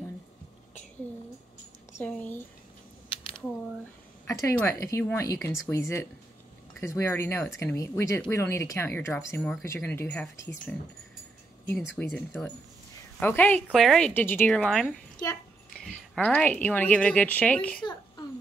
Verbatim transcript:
One, two, three, four. I tell you what, if you want, you can squeeze it, because we already know it's going to be. We did. We don't need to count your drops anymore because you're going to do half a teaspoon. You can squeeze it and fill it. Okay, Clara, did you do your lime? Yep. All right, you want to give it a good shake?